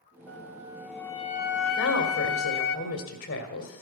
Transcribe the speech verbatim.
Now, for example, Mister Travels